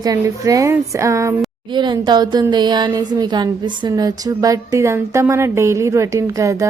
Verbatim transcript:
అండి friends, video ఎంత అవుతుంది అనేసి మీకు అనిపిస్తుండొచ్చు, బట్ ఇదంతా మన డైలీ రొటీన్ కదా.